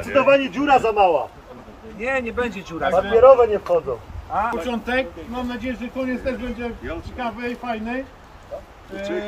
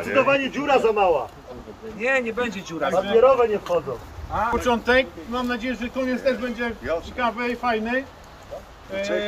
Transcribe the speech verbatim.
Zdecydowanie dziura za mała. Nie, nie będzie dziura. Papierowe nie wchodzą. A? Początek, mam nadzieję, że koniec też będzie ciekawy i fajny.